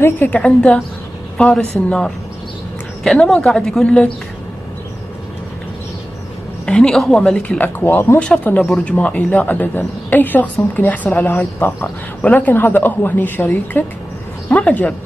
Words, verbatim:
هيك عنده فارس النار، كأنما قاعد يقول لك هني هو ملك الأكواب، مو شرط انه برج مائي، لا ابدا، اي شخص ممكن يحصل على هاي الطاقة، ولكن هذا هو هني شريكك، معجب